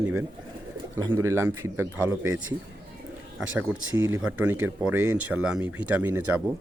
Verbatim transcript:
নেবেন। আলহামদুলিল্লাহ আমি ফিডব্যাক ভালো পেয়েছি। আশা করছি লিভার টনিকের পরে ইনশাল্লাহ আমি ভিটামিনে যাব।